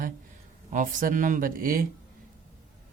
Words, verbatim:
है option number A